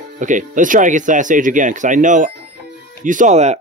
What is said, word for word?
Okay, let's try this last stage again, because I know you saw that.